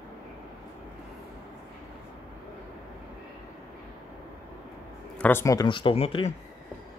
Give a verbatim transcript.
Рассмотрим, что внутри.